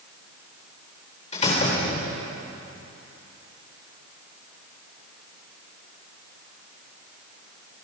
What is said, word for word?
(no speech)